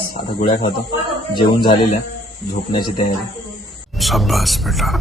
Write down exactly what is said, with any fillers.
आता गोळ्या खातो, जेवण झालेल्या, झोपण्याची तयारी. शाबास बेटा.